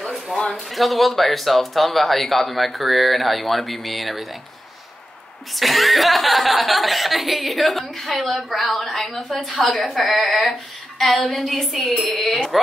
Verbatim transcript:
It looks blonde. Tell the world about yourself. Tell them about how you copied my career and how you want to be me and everything. I hate you. I'm Kyla Brown. I'm a photographer. I live in D C